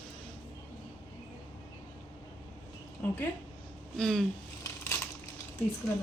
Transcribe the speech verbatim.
Okay తీసుకురా.